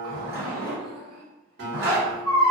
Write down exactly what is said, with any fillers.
(no speech)